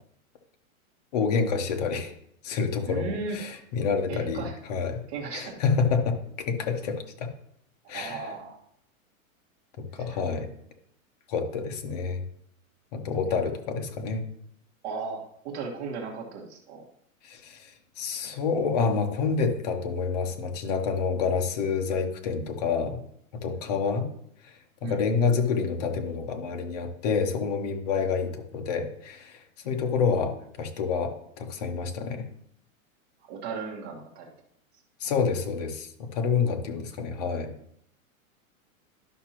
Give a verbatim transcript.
大喧嘩してたりするところもうーん、見られた喧嘩り、はい。喧嘩したんですね。喧嘩してました。あとか、はい。よかったですね。あと、小樽とかですかね。あ、ああ、小樽混んでなかったですか？そう、あ、まあ混んでたと思います。街中のガラス細工店とか、あと川、なんかレンうん。ガ造りの建物が周りにあって、そこも見栄えがいいところで、そういうところはやっぱ人がたくさんいましたね。小樽運河のあたりで。そうです、そうです。小樽運河っていうんですかね。はい。